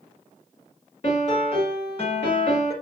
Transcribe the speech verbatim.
(no speech)